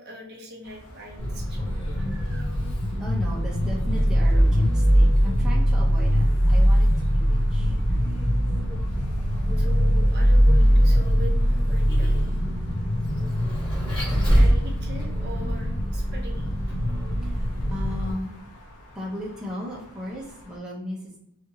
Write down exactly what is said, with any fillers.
uh, do you think like violence too? Oh no, that's definitely a rookie mistake. I'm trying to avoid it. I want it to be rich. So, are you going to serve it virtually, tagliatelle or spaghetti? Um, Tagliatelle, of course. Bolognese is